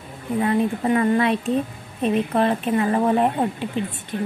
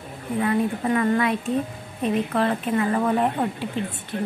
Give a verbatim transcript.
ഇതാണ്. ഇതിപ്പോൾ നന്നായിട്ട് ഫെവിക്കോളൊക്കെ നല്ലപോലെ ഒട്ടിപ്പിടിച്ചിട്ടുണ്ട്.